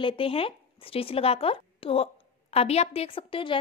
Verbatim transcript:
लेते हैं स्टिच लगाकर। तो अभी आप देख सकते हो